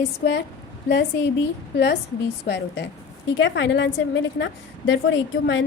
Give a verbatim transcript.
A square plus A B plus B square होता है, ठीक है। फाइनल आंसर में लिखना देयरफॉर ए क्यूब माइनस